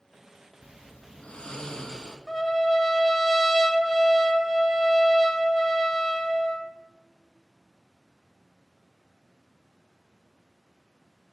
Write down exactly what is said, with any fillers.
(no speech)